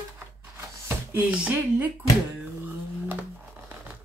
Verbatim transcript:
Et j'ai les couleurs.